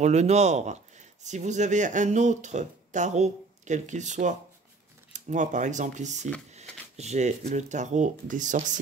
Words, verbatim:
Pour le Nord, si vous avez un autre tarot, quel qu'il soit, moi par exemple ici, j'ai le tarot des sorciers.